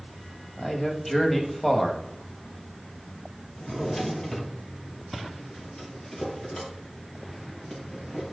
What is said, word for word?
I have journeyed far.